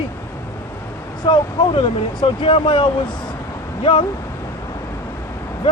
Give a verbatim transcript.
So hold on a minute. So Jeremiah was young.